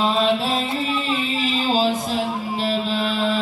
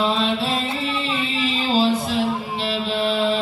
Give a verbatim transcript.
عليه وسلم.